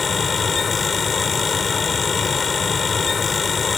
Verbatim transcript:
(no speech)